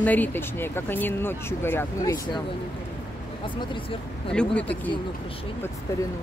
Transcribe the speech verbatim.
Фонари, точнее, как они ночью горят, ну вечером. А смотри, сверху. Люблю такие под старину.